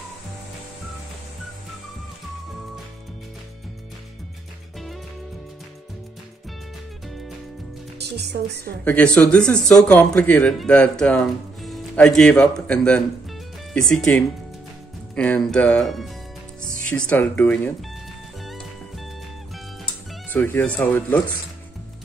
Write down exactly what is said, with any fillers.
She's so smart. Okay, so this is so complicated that um, I gave up, and then Izzy came and uh, she started doing it. So here's how it looks.